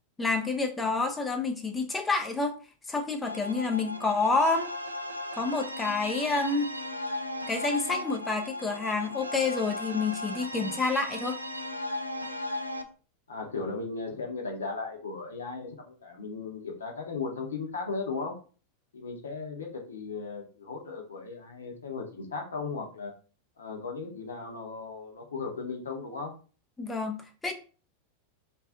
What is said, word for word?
làm cái việc đó, sau đó mình chỉ đi check lại thôi. Sau khi mà kiểu như là mình có có một cái um, cái danh sách một vài cái cửa hàng ok rồi thì mình chỉ đi kiểm tra lại thôi. À, kiểu là mình xem cái đánh giá lại của a i, xong cả mình kiểm tra các cái nguồn thông tin khác nữa đúng không? Thì mình sẽ biết được cái, cái hỗ trợ của a i xem là chính xác không, hoặc là ờ, có những cái nào nó nó phù hợp với mình không, đúng không? Vâng. Với